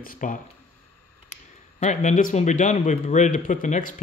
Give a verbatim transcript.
spot. All right, and then this one will be done. We'll be ready to put the next piece.